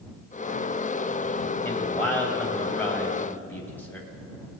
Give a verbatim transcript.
In the wild on the rise would be the asserter.